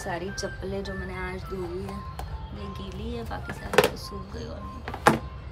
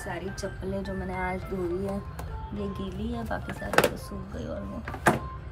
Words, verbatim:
सारी चप्पलें जो मैंने आज धोई है ये गीली है, बाकी सारी तो सूख गई और वो